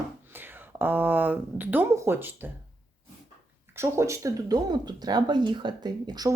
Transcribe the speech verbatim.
А, додому хочете? Якщо хочете додому, то треба їхати. Якщо